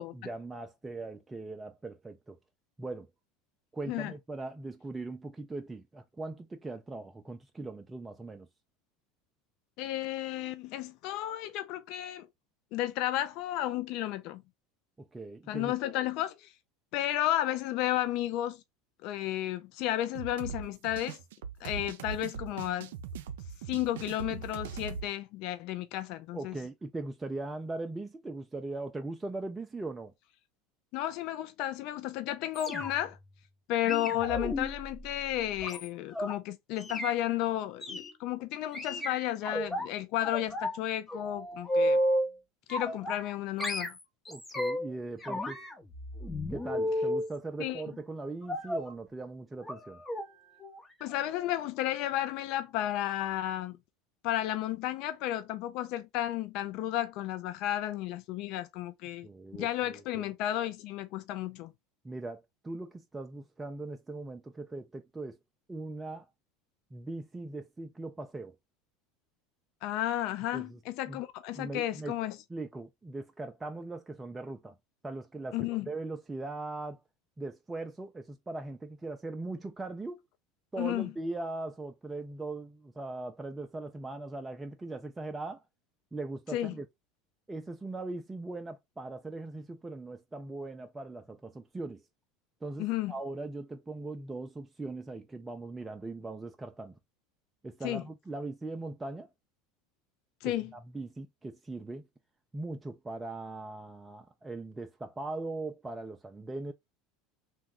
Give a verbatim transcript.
llamaste al que era perfecto. Bueno, cuéntame para descubrir un poquito de ti. ¿A cuánto te queda el trabajo? ¿Cuántos kilómetros más o menos? Eh, estoy, yo creo que del trabajo a un kilómetro. Ok. O sea, no ¿Tienes? estoy tan lejos, pero a veces veo amigos, eh, sí, a veces veo a mis amistades, eh, tal vez como a cinco kilómetros, siete de, de mi casa. Ok. Entonces, ¿Y te gustaría andar en bici? ¿Te gustaría, o te gusta andar en bici o no? no, sí me gusta, sí me gusta. O sea, ya tengo una, pero lamentablemente eh, como que le está fallando, como que tiene muchas fallas, ya el cuadro ya está chueco, como que quiero comprarme una nueva. Ok. ¿Y de deportes? ¿Qué tal? ¿Te gusta hacer Sí, deporte con la bici o no te llama mucho la atención? pues a veces me gustaría llevármela para, para la montaña, pero tampoco hacer tan, tan ruda con las bajadas ni las subidas, como que ya Ok, lo he ok. experimentado y sí me cuesta mucho. Mira, tú lo que estás buscando en este momento que te detecto es una bici de ciclo paseo. Ah, ajá. Entonces, ¿Esa cómo, esa me, qué es? me ¿Cómo es? explico, descartamos las que son de ruta, o sea, los que, las que son Ujú, de velocidad, de esfuerzo, eso es para gente que quiere hacer mucho cardio todos los ujú, días o tres, dos, o sea, tres veces a la semana, o sea, la gente que ya es exagerada, le gusta sí. hacer. Esa es una bici buena para hacer ejercicio, pero no es tan buena para las otras opciones. Entonces, Ujú, ahora yo te pongo dos opciones ahí que vamos mirando y vamos descartando. Está la, sí, ru- la bici de montaña, que es una sí. bici que sirve mucho para el destapado, para los andenes